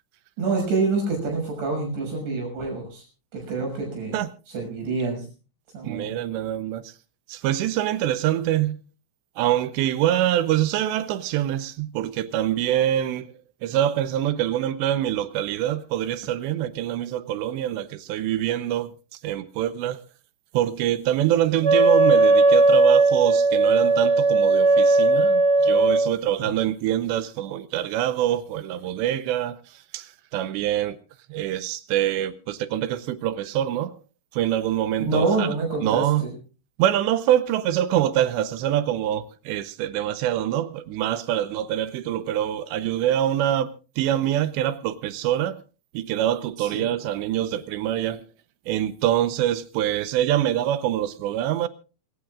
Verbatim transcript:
No, es que hay unos que están enfocados incluso en videojuegos, que creo que te servirían, Samuel. Mira, nada más. Pues sí, suena interesante. Aunque igual, pues estoy abierto a opciones, porque también estaba pensando que algún empleo en mi localidad podría estar bien, aquí en la misma colonia en la que estoy viviendo, en Puebla. Porque también durante un tiempo me dediqué a trabajos que no eran tanto como de oficina. Yo estuve trabajando en tiendas como encargado o en la bodega. También, este, pues te conté que fui profesor, ¿no? Fui en algún momento, No, no me ojalá. No. contaste. Bueno, no fue profesor como tal, hasta suena como, este, demasiado, ¿no? Más para no tener título, pero ayudé a una tía mía que era profesora y que daba tutorías Sí. a niños de primaria. Entonces, pues ella me daba como los programas.